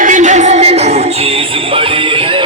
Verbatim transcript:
वो चीज बड़ी है